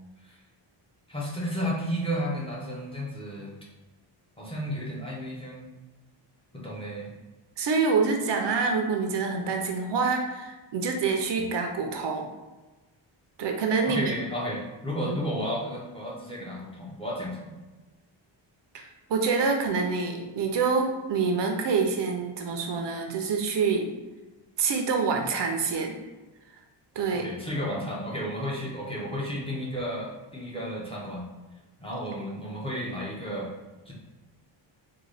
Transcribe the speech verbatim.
他这个是他第一个，他跟男生这样子，好像有点暧昧这样，不懂嘞。所以我就讲啊，如果你真的很担心的话，你就直接去跟他沟通。对，可能 OK 你们 OK，如果如果我要我要直接跟他沟通，我要讲什么？我觉得可能你你就你们可以先怎么说呢？就是去吃一顿晚餐先。OK，对，吃一个晚餐。OK，我们会去 OK，我会去订一个订一个餐馆，然后我们我们会来一个就